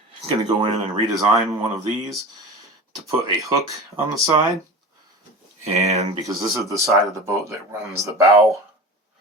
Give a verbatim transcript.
I'm going to go in and redesign one of these to put a hook on the side. And because this is the side of the boat that runs the bow